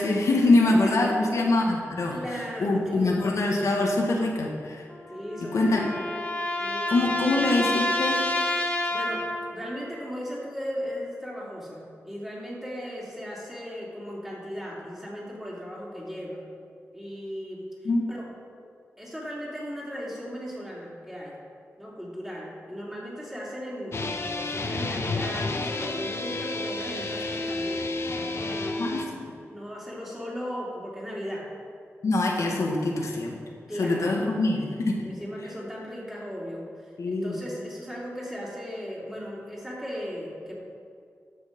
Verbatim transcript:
Ni me acordaba cómo se llamaba, pero uh, me acuerdo del sabor súper rico. Sí, y cuenta, ¿cómo, ¿cómo le hiciste? Bueno, realmente, como dices tú, es, es trabajosa y realmente se hace como en cantidad, precisamente por el trabajo que lleva. Y, mm. pero eso realmente es una tradición venezolana que hay, ¿no? Cultural. Y normalmente se hacen en... en hacerlo solo porque es Navidad. No, hay que hacer un poquito siempre, claro. Sobre todo en comida. Encima que son tan ricas, obvio. Sí. Entonces, eso es algo que se hace, bueno, esa que, que